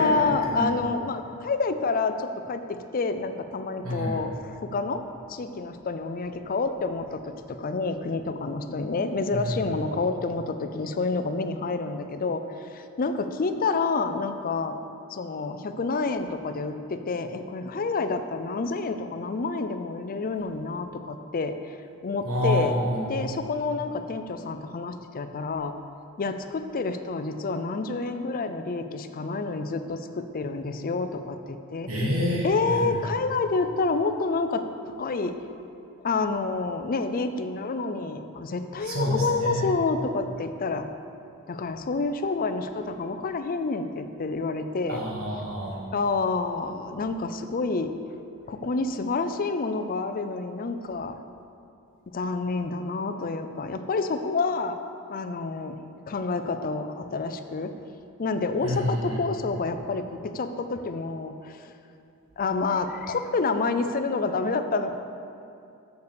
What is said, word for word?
あの、まあ、海外からちょっと帰ってきて、なんかたまにこう、他の地域の人にお土産買おうって思った時とかに、国とかの人にね、珍しいもの買おうって思った時にそういうのが目に入るんだけど、なんか聞いたら、なんか、その、ひゃくなんえんとかで売ってて、え、これ海外だったら何千円とか何万円でも売れるのになとかって思って、で、そこのなんか店長さんと話してたら、いや、作ってる人は実は何十円ぐらいの利益しかないのにずっと作ってるんですよとかって言って、えー、海外で売ったらもっとなんか高い、あのね、利益になるのに、絶対そうなんですよとかって言ったら、だからそういう商売の仕方が分からへんねんってって言われて、ああ、なんかすごい、ここに素晴らしいものがあるのになんか残念だなというか、やっぱりそこは、あの、考え方を新しく。なんで大阪都構想がやっぱりこけちゃった時も、あ、まあ、取って名前にするのがダメだったの